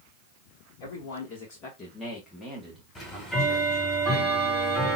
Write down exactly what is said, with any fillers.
Everyone is expected, nay, commanded, to come to church.